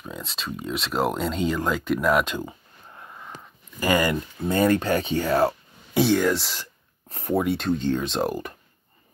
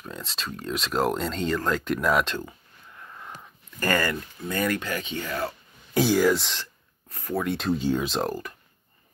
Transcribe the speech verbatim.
Grants two years ago, and he elected not to. And Manny Pacquiao, he is forty-two years old.